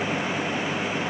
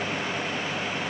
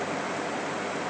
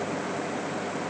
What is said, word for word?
(no speech)